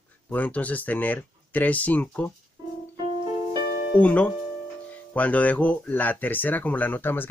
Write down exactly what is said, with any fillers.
puedo entonces tener tres, cinco, uno. Cuando dejo la tercera como la nota más